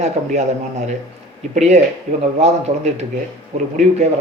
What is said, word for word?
ஆக்க முடியாதமானாரு. இப்படியே இவங்க விவாதம் தொடர்ந்துட்டு இருக்கு. ஒரு முடிவுக்கே வர